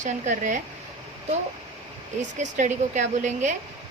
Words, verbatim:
कर रहे हैं तो इसके स्टडी को क्या बोलेंगे,